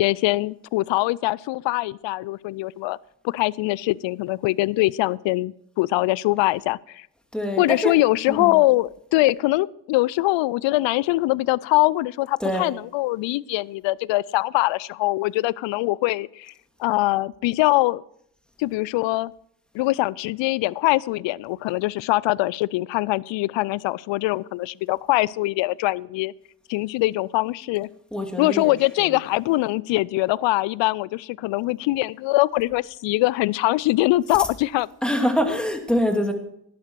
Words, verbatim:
也先吐槽一下，抒发一下。如果说你有什么不开心的事情，可能会跟对象先吐槽一下，抒发一下。对，或者说有时候、嗯、对，可能有时候我觉得男生可能比较糙，或者说他不太能够理解你的这个想法的时候，我觉得可能我会呃比较，就比如说如果想直接一点快速一点的，我可能就是刷刷短视频，看看剧，看看小说，这种可能是比较快速一点的转移情绪的一种方式。我觉得如果说我觉得这个还不能解决的话，一般我就是可能会听点歌，或者说洗一个很长时间的澡这样。对对对，